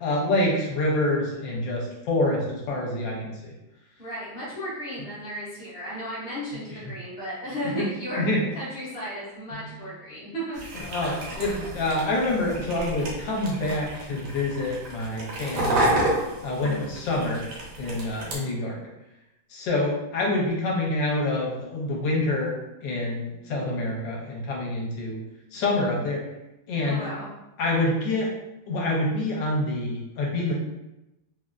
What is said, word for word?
uh, lakes, rivers, and just forest as far as the eye can see. Uh, it, uh, I remember, so I would come back to visit my family uh, when it was summer in uh, in New York. So I would be coming out of the winter in South America and coming into summer up there, and I would get, well, I would be on the, I'd be in the